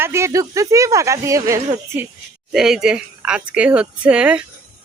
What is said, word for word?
দিয়ে ঢুকতেছি, ফাঁকা দিয়ে বের হচ্ছি। এই যে আজকে হচ্ছে